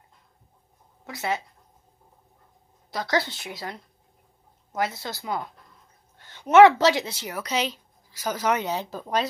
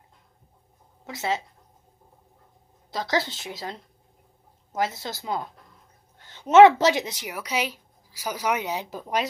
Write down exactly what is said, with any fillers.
What is that? The Christmas tree, son. Why is it so small? We're on a budget this year, okay? So sorry, Dad, but why is it